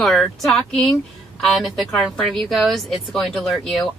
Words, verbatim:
or talking, um, if the car in front of you goes, it's going to alert you.